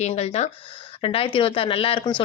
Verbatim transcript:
விஷயங்கள் தான். ரெண்டாயிரத்தி இருபத்தாறு நல்லா இருக்குன்னு